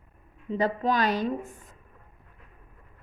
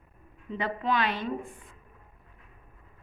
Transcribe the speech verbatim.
the points